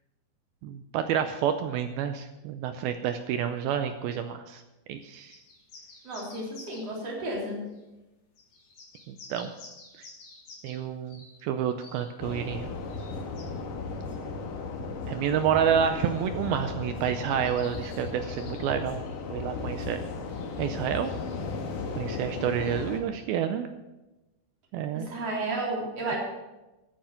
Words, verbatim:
Pra tirar foto mesmo, né? Na frente das pirâmides, olha aí, coisa massa. Ixi. Nossa, isso sim, com certeza. Então, eu... deixa eu ver outro canto que eu iria. A minha namorada, ela acha muito o máximo ir pra Israel. Ela disse que deve ser muito legal. Eu ir lá conhecer. É Israel? Conhecer a história de Jesus, acho que é, né? É. Israel, eu,